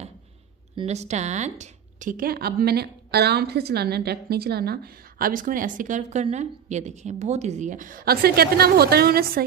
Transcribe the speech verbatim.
Understand, ठीक है। अब मैंने आराम से चलाना है, डायरेक्ट नहीं चलाना। अब इसको मैंने ऐसे कर्व करना है, ये देखें बहुत इजी है। अक्सर कहते ना वो होता है उन्होंने सही